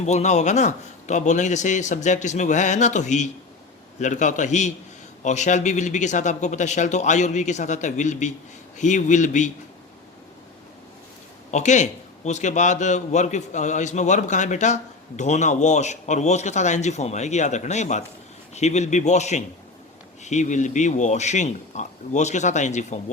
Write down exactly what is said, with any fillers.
बोलना होगा ना तो आप बोलेंगे जैसे सब्जेक्ट इसमें वह है ना तो ही, लड़का होता है ही, और शैल बी विल बी के साथ आपको पता है शैल तो आई और वी के साथ आता है, will be, he will be. Okay, उसके बाद वर्ब के इसमें वर्ब कहाँ है बेटा, धोना, वॉश, और वॉश के साथ आईएनजी फॉर्म है, कि याद रखना ये बात। He will be washing, he will be washing, wash के साथ आईएनजी फॉर्म।